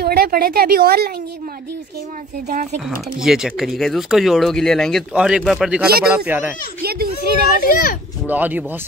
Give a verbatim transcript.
जोड़े पड़े थे, अभी और लाएंगे एक मादी उसके वहाँ से जहाँ से हाँ, ये चेक करिएगा, उसको जोड़ों के लिए लाएंगे और एक बार पर दिखाना, बड़ा प्यारा है। ये दूसरी जगह से उड़ा दी बहुत